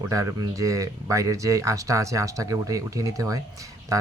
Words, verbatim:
ওটার যে বাইরের যে আঁশটা আছে আঁশটাকে উঠে উঠিয়ে নিতে হয়।